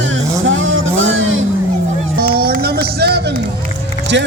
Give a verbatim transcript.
Power to the lane for number seven.